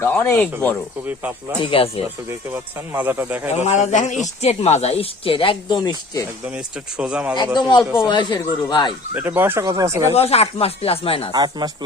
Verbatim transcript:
অনেক বড়, খুবই পাতলা। ঠিক আছে, দর্শক দেখতে পাচ্ছেন মাজাটা দেখাই, মাজা দেখেন স্ট্রেট মাজা, স্ট্রেট একদম স্ট্রেট, একদম স্ট্রেট সোজা মাজা, একদম অল্প বয়সের গরু ভাই। এটা বয়স কত আছে ভাই? বয়স আট মাস প্লাস মাইনাস, আট মাস।